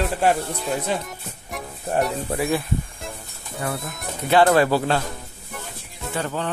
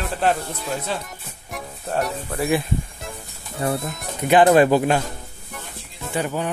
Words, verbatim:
एउटा तार उस भएछ त हाल्नु पर्यो के अब त गाह्रो भयो बोक्न तार बनाउनु